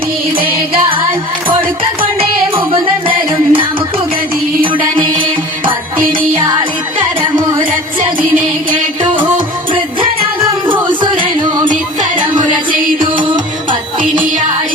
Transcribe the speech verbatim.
കൊടുക്കൊണ്ടേ മുകുന്ദനും നമുക്ക് ഗതിയുടനെ പത്തിനിയാളിത്തരമുരച്ചതിനെ കേട്ടു വൃദ്ധനാകും ഭൂസുരനും ഇത്തരമുര ചെയ്തു പത്തിനിയാളി